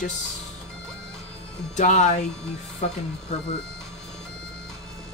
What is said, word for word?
Just die, you fucking pervert.